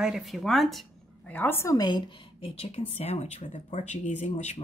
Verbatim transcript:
If you want, I also made a chicken sandwich with a Portuguese English